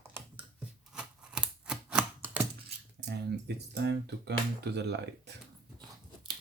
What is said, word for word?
and it's time to come to the light.